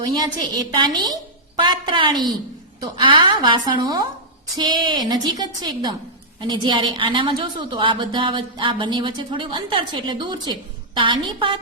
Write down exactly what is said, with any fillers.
તો અહીંયા છે એટાની પાત્રાણી, તો આ વાસણો છે, નજીક જ છે એકદમ. અને જ્યારે આનામાં જોશું તો આ બધા આ બંને વચ્ચે થોડું અંતર છે એટલે દૂર છે. તાની પાત્રાણી